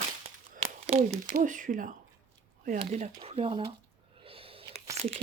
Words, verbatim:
Oh, il est beau celui-là. Regardez la couleur là. C'est